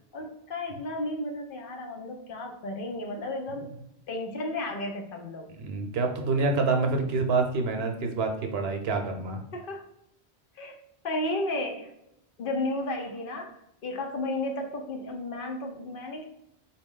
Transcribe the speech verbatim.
और उसका इतना भी मतलब यार हम लोग क्या करेंगे, मतलब एकदम टेंशन में आ गए थे सब लोग। हम्म, क्या अब तो दुनिया खत्म है, फिर किस बात की मेहनत, किस बात की पढ़ाई, क्या करना। सही में, जब न्यूज आई थी ना, एक आध महीने तक तो मैम तो मैंने